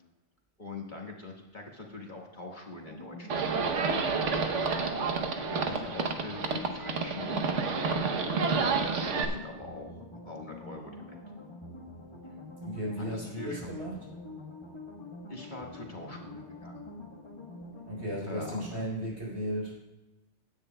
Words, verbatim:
Und dann gibt's, da gibt es natürlich auch Tauchschulen in Deutschland. Aber auch ein paar hundert Euro direkt. Okay, und wie hast du das gemacht? Ich war zur Tauchschule gegangen. Okay, also du hast den schnellen Weg gewählt.